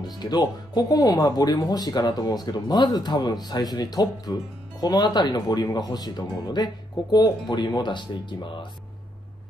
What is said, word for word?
ですけど、ここもまあボリューム欲しいかなと思うんですけど、まず多分最初にトップ、この辺りのボリュームが欲しいと思うので、ここをボリュームを出していきます。